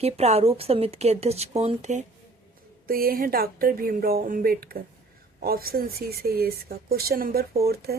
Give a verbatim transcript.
के प्रारूप समिति के अध्यक्ष कौन थे? तो ये हैं doctor Bhimrao Ambedkar. Option C से ये इसका क्वेश्चन नंबर फोर्थ है।